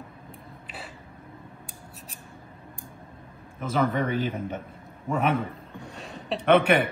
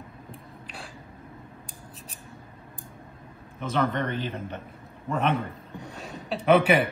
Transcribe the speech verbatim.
Those aren't very even, but we're hungry. Okay.